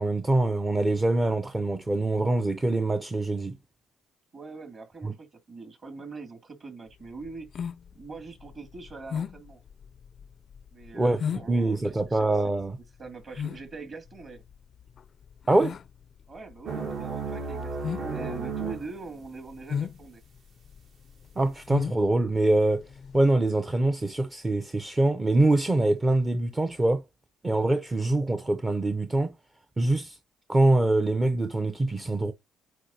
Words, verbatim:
En même temps, euh, on n'allait jamais à l'entraînement, tu vois. Nous, en vrai, on faisait que les matchs le jeudi. Ouais, ouais, mais après, moi, je crois qu'il y a- je crois que même là, ils ont très peu de matchs. Mais oui, oui. Moi, juste pour tester, je suis allé à l'entraînement. Mais Ouais, euh, oui, ça t'a ça ça- pas. ça m'a pas choqué. J'étais avec Gaston, mais. Ah ouais? Ouais, bah oui, on était en fac avec Gaston. Mais, mais tous les deux, on est, on est jamais retournés. Ah putain, trop drôle. Mais euh, ouais, non, les entraînements, c'est sûr que c'est c'est chiant. Mais nous aussi, on avait plein de débutants, tu vois. Et en vrai, tu joues contre plein de débutants juste quand euh, les mecs de ton équipe, ils sont drôles.